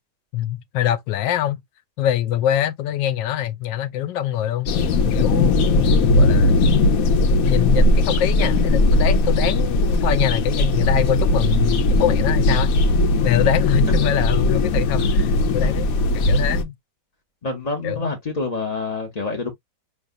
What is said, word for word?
Ừ. Hồi đợt lễ không, tôi về về quê á, tôi có đi ngang nhà nó này, nhà nó kiểu đúng đông người luôn, kiểu gọi là nhìn nhìn cái không khí nha. Thế là tôi đoán tôi đoán thôi nha, là kiểu như người ta hay vô chúc mừng chúc bố mẹ nó hay sao á, này tôi đoán thôi chứ không phải là không biết thiệt không, tôi đoán kiểu, kiểu thế. nó nó kiểu nó thật chứ tôi mà kiểu vậy tôi đúng.